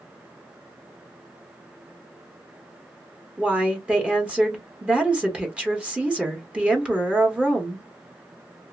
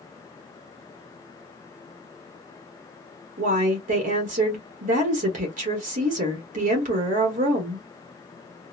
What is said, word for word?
"Why," they answered, "that is a picture of Caesar, the Emperor of Rome."